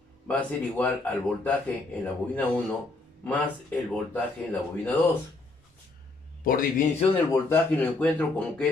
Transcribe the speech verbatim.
va a ser igual al voltaje en la bobina uno más el voltaje en la bobina dos. Por definición, el voltaje lo encuentro como que